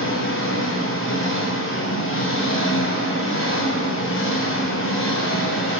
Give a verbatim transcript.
(no speech)